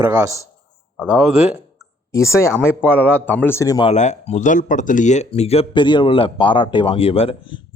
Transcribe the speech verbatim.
பிரகாஷ். அதாவது இசை அமைப்பாளராக தமிழ் சினிமாவில் முதல் படத்திலேயே மிகப்பெரிய உள்ள பாராட்டை வாங்கியவர்.